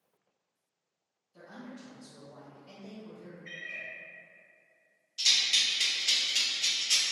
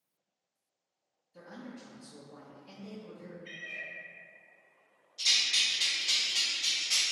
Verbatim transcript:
Their undertones were white, and they were very